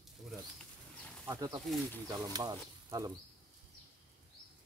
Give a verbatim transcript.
Udah ada tapi di dalam banget, dalam.